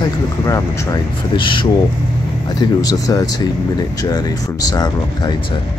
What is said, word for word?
Take a look around the train for this short, I think it was a thirteen minute journey from San Roque to